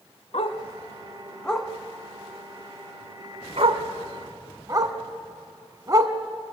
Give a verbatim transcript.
(no speech)